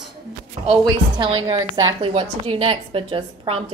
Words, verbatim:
always telling her exactly what to do next, but just prompting